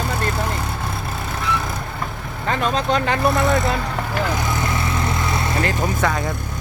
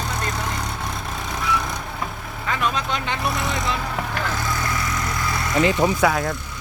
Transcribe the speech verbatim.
ดันออกมาก่อนดันลงมาเลยก่อนอันนี้ถมทรายครับ